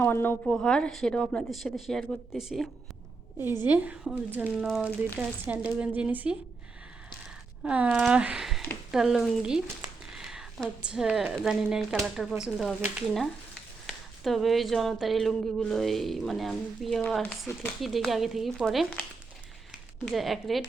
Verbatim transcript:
সামান্য উপহার, সেটাও আপনাদের সাথে শেয়ার করতেছি। এই যে ওর জন্য দুইটা স্যান্ডেল গেঞ্জি নিছি, একটা লুঙ্গি, হচ্ছে জানি না এই কালারটার পছন্দ হবে কি না। তবে ওই জনতার এই লুঙ্গিগুলোই মানে আমি বিয়ে আসছি থেকে দেখি আগে থেকেই পরে যে এক রেট